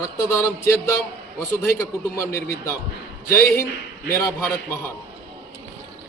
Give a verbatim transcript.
రక్తదానం చేద్దాం, వసుధైక కుటుంబం నిర్మిద్దాం. జై హింద్, మేరా భారత్ మహాన్.